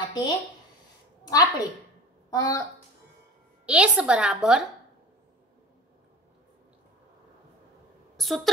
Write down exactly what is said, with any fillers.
માટે આપણે એસ બરાબર સૂત્ર